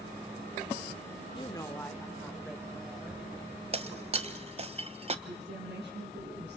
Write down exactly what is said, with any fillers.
You know why I'm not ready for examination.